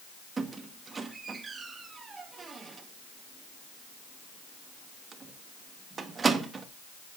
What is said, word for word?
(no speech)